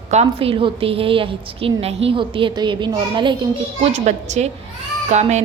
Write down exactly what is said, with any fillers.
कम feel होती है या हिचकी नहीं होती है तो ये भी नॉर्मल है, क्योंकि कुछ बच्चे का मैं